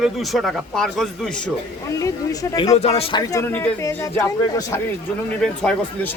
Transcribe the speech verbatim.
দুইশো টাকা পার গজ দুইশো। এগুলো যারা শাড়ির জন্য নিতে যে আপনারা শাড়ির জন্য নেবেন ছয় গজ